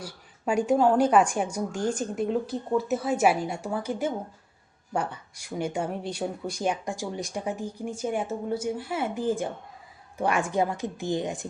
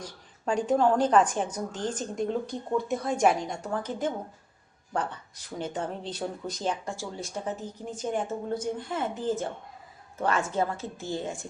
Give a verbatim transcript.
বাড়িতেও না অনেক আছে, একজন দিয়েছে, কিন্তু এগুলো কি করতে হয় জানি না, তোমাকে দেব? বাবা, শুনে তো আমি ভীষণ খুশি, একটা চল্লিশ টাকা দিয়ে কিনেছি আর এতগুলো যে, হ্যাঁ দিয়ে যাও। তো আজকে আমাকে দিয়ে গেছে,